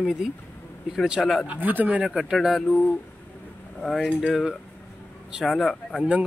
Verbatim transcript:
ఇది ఇక్కడ చాలా అద్భుతమైన కట్టడాలు అండ్ చాలా అందంగా